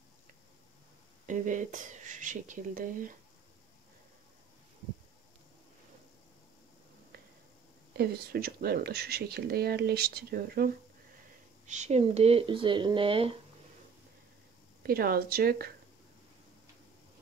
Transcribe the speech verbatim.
Evet, şu şekilde. Evet, sucuklarımı da şu şekilde yerleştiriyorum. Şimdi üzerine birazcık